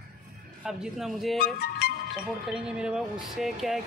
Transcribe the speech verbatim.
अब जितना मुझे सपोर्ट करेंगे मेरे भाई, उससे क्या है